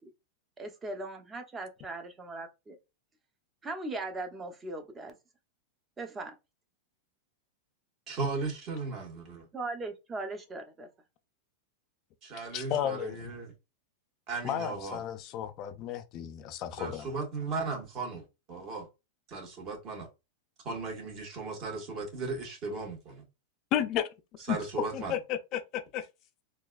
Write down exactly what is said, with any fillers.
استعلام هر چه از شهر شما رفته همون یه عدد مافیا بوده عزیزم. بفرمایید. چالش چرا نداره؟ چالش چالش داره. بفرمایید. چالش برای امین من آقا سر صحبت مهدی اصلا سر خودم صحبت منم خانم آقا سر صحبت منم. خانم مگه میگه شما سر صحبتی داره اشتباه میکنه. سر صحبت من